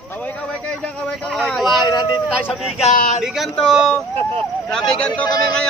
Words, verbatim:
Kaway-kaway kayo dyan, kaway-kaway. Kaway-kaway, nandito tayo sa Bigan. Bigan to. Sa Bigan to kami ngayon.